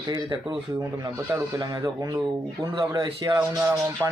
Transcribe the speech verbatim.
કઈ રીતે કરું છું હું તમને બતાડું. પહેલાં મેં જો કુંડું કુંડું આપણે શિયાળા ઉનાળામાં પાણી